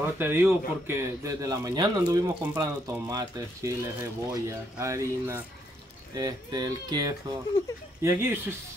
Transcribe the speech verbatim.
No te digo porque desde la mañana anduvimos comprando tomates, chiles, cebolla, harina, este, el queso. Y aquí